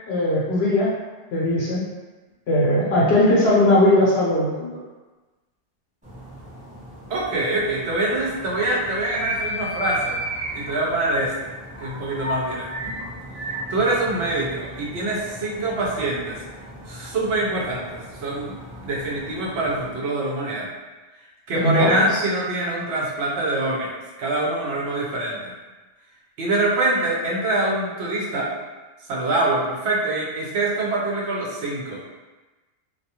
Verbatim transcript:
eh, judía que dice, eh, aquel que salva una vida salva el mundo. Ok, ok, te voy a, te voy a, te voy a agarrar esa misma frase y te voy a poner esto, que es un poquito más directo. Tú eres un médico y tienes cinco pacientes súper importantes, son definitivos para el futuro de la humanidad, que morirán si no tienen un trasplante de órganos, cada uno un órgano diferente. Y de repente entra un turista saludable, perfecto, y es que es compatible con los cinco.